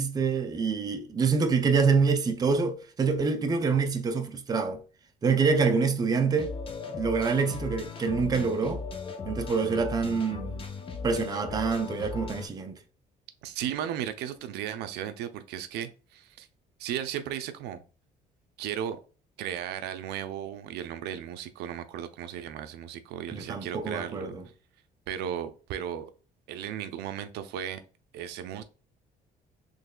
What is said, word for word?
este, y yo siento que él quería ser muy exitoso, o sea, yo, él- yo creo que era un exitoso frustrado, entonces él quería que algún estudiante lograra el éxito que, que él nunca logró, entonces por eso era tan, presionaba tanto, era como tan exigente. Sí, mano, mira que eso tendría demasiado sentido porque es que, sí, él siempre dice como, quiero crear al nuevo y el nombre del músico, no me acuerdo cómo se llamaba ese músico, y él Yo decía, quiero tampoco me crearlo, acuerdo. pero, pero él en ningún momento fue ese músico